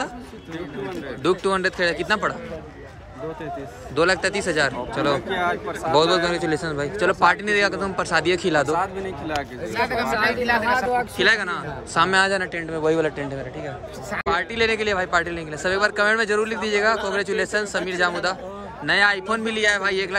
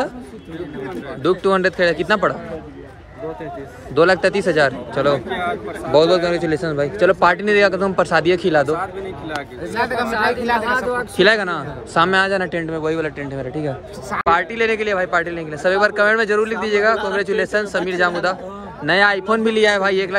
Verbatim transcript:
डुक two hundred खेला, कितना पड़ा? दो तैतीस दो लाख तैतीस हजार। चलो बहुत बहुत कॉन्ग्रेचुलेशन भाई। चलो पार्टी नहीं देगा तो तुम प्रसादिया खिला दो, खिलाएगा ना? शाम में आ जाना टेंट में, वही वाला टेंट है मेरा, ठीक है? पार्टी लेने के लिए भाई, पार्टी लेने के लिए सब एक बार कमेंट में जरूर लिख दीजिएगा। कॉन्ग्रेचुलेशन समीर जामुदा, नया आईफोन भी लिया है भाई, एक लाख